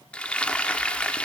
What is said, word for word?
(no speech)